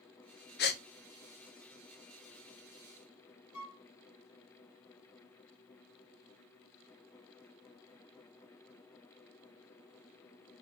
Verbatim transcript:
(no speech)